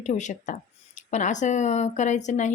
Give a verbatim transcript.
ठेवू शकता. पण असं करायचं नाही.